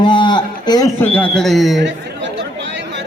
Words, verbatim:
या संघाकडे